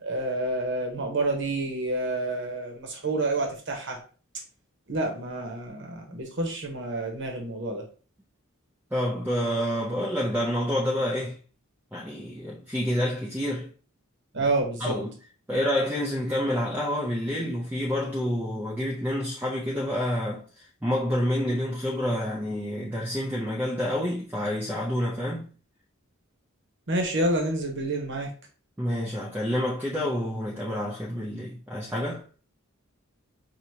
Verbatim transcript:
آه، المقبرة دي آه، مسحورة اوعى تفتحها. لا ما بيدخلش مع دماغ الموضوع ده. طب آه، بقول لك بقى الموضوع ده بقى ايه، يعني في جدال كتير اه قوي. بالظبط. فايه رأيك ننزل نكمل على القهوة بالليل، وفي برضو اجيب اتنين من صحابي كده بقى، هم اكبر مني ليهم خبرة يعني دارسين في المجال ده قوي فهيساعدونا، فاهم؟ ماشي يلا ننزل بالليل معاك. ماشي، هكلمك كده ونتقابل على خير بالليل. عايز حاجة؟